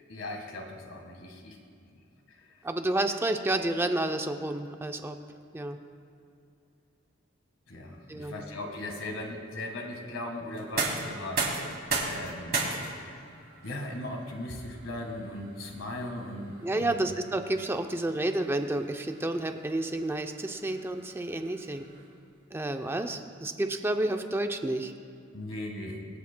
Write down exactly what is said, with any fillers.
Ja, ich glaube das auch nicht. Ich ich Aber du hast recht, ja, die rennen alle so rum, als ob, ja. Ja, ich Ja. weiß nicht, ob die das selber n selber nicht glauben oder was, aber, ähm, ja, immer optimistisch bleiben und smilen und Ja, ja, das und ist doch gibt's doch auch diese Redewendung: „If you don't have anything nice to say, don't say anything.“ Äh, was? Das gibt's, glaube ich, auf Deutsch nicht. Ne, ne.